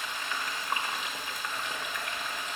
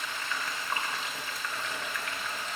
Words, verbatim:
(no speech)